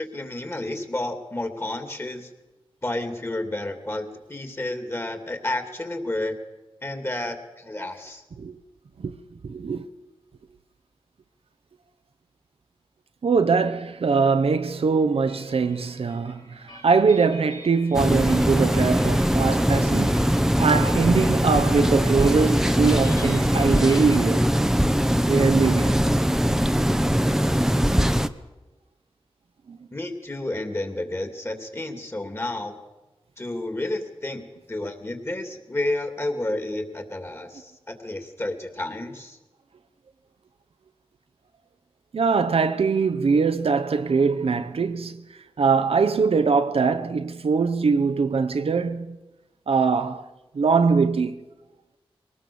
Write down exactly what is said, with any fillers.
strictly minimalist, but more conscious, buying fewer better quality pieces that I actually wear and that last. Oh, that uh, makes so much sense. Uh, I will definitely fall into the fa- fast fashion and ending up with the clothing full of things I really very rarely wear. Me too, and then the guilt sets in. So now, to really think, do I need this? Will I wear it at the last at least thirty times? Yeah, thirty years, that's a great matrix. Uh, I should adopt that. It forces you to consider uh, longevity.